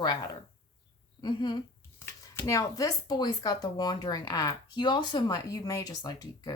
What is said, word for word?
Ratter. Mm-hmm. Now, this boy's got the wandering eye. You also might, you may just like to go